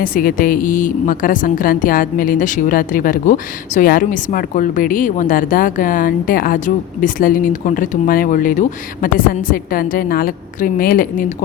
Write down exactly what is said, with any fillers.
ಸಿಗುತ್ತೆ ಈ ಮಕರ ಸಂಕ್ರಾಂತಿ ಆದಮೇಲಿಂದ ಶಿವರಾತ್ರಿವರೆಗೂ. ಸೊ ಯಾರೂ ಮಿಸ್ ಮಾಡ್ಕೊಳ್ಬೇಡಿ. ಒಂದು ಅರ್ಧ ಗಂಟೆ ಆದರೂ ಬಿಸಿಲಲ್ಲಿ ನಿಂತ್ಕೊಂಡ್ರೆ ತುಂಬಾ ಒಳ್ಳೆಯದು. ಮತ್ತು ಸನ್ಸೆಟ್ ಅಂದರೆ ನಾಲ್ಕರ ಮೇಲೆ ನಿಂತ್ಕೊಂಡು